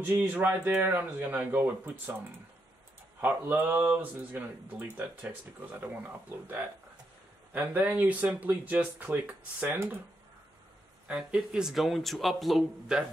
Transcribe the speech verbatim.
emojis right there. I'm just gonna go and put some heart loves. I'm just gonna delete that text because I don't want to upload that. And then you simply just click send, and it is going to upload that